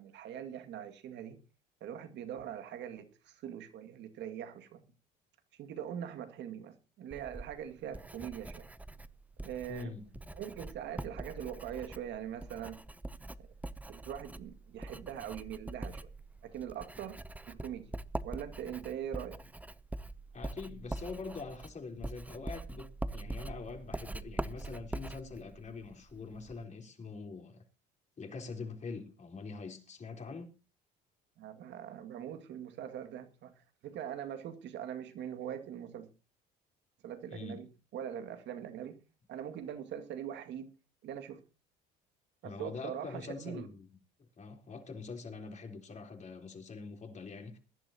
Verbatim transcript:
الحياة اللي احنا عايشينها دي، فالواحد بيدور على الحاجة اللي تفصله شوية، اللي تريحه شوية. عشان كده قلنا أحمد حلمي مثلا، اللي هي الحاجة اللي فيها كوميديا شوية. آه، مم. يمكن ساعات الحاجات الواقعية شوية، يعني مثلا الواحد يحبها أو يميل لها شوية، لكن الأكتر الكوميديا. ولا أنت أنت إيه رأيك؟ اكيد، بس هو برضه على حسب المزاج. اوقات بت... يعني انا اوقات بحب، يعني مثلا في مسلسل اجنبي مشهور مثلا اسمه لكاسا دي بابيل او ماني هايست، سمعت عنه؟ أنا ب- بموت في المسلسل ده بصراحة. فكرة أنا ما شفتش، أنا مش من هواة المسلسلات الأجنبي امم ولا الأفلام الأجنبي. أنا ممكن ده المسلسل الوحيد اللي أنا شفته، ما بس هو هو ده اكتر بصراحة مسلسل. شدني. اه هو اكتر مسلسل انا بحبه بصراحه، ده مسلسلي المفضل يعني.